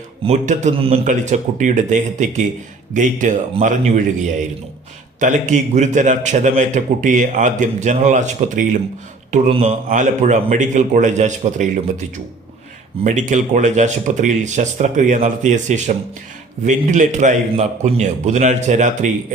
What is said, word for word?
മുറ്റത്തു നിന്നും കളിച്ച കുട്ടിയുടെ ദേഹത്തേക്ക് ഗേറ്റ് മറിഞ്ഞു വീഴുകയായിരുന്നു. തലയ്ക്ക് ഗുരുതര ക്ഷതമേറ്റ കുട്ടിയെ ആദ്യം ജനറൽ ആശുപത്രിയിലും തുടർന്ന് ആലപ്പുഴ മെഡിക്കൽ കോളേജ് ആശുപത്രിയിലും എത്തിച്ചു. മെഡിക്കൽ കോളേജ് ആശുപത്രിയിൽ ശസ്ത്രക്രിയ നടത്തിയ ശേഷം വെന്റിലേറ്ററായിരുന്ന കുഞ്ഞ് ബുധനാഴ്ച രാത്രി